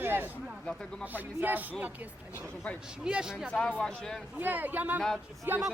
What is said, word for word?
Dlatego ma pani zarzut. Śmieszniak jesteś. Proszę pani, znęcała się Nie, ja mam, ja mam